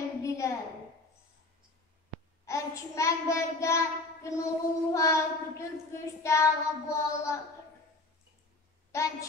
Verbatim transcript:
Bilər. Əkmə bərgən gün olurlar, bütün güç dağı boğular.